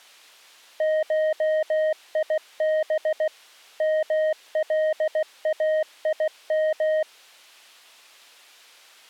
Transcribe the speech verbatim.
(no speech)